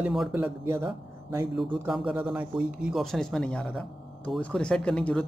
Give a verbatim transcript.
वाली मोड पे लग गया था, ना ही ब्लूटूथ काम कर रहा था, ना कोई क्विक ऑप्शन इसमें नहीं आ रहा था। तो इसको रिसेट करने की जरूरत